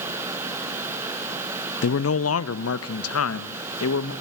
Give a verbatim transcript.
They were no longer marking time. They were